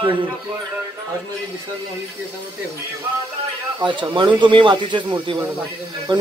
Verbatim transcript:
आतमध्ये विसर्ग होईल ते सगळं ते होतं. अच्छा, म्हणून तुम्ही मातीचीच मूर्ती बनवता. पण